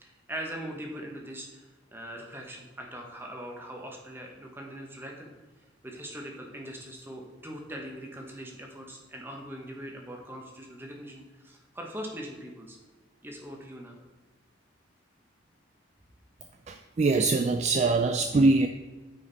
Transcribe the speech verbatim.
As I move deeper into this uh, reflection, I talk ho- about how Australia you know, continues to reckon with historical injustice through truth-telling, reconciliation efforts, and ongoing debate about constitutional recognition for First Nation peoples. Yes, over to you now. Yeah, so that's uh, that's pretty